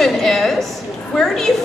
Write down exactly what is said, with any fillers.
Is, where do you